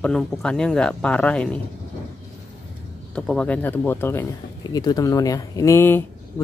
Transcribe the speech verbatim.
penumpukannya nggak parah ini. Untuk pemakaian satu botol kayaknya kayak gitu teman-teman ya. Ini